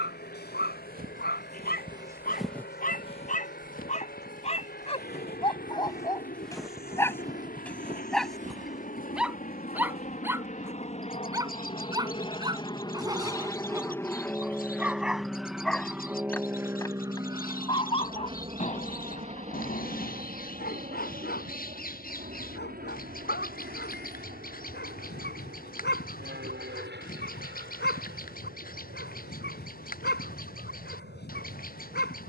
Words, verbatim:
(no speech)